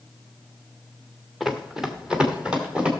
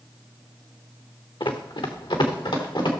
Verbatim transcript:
(no speech)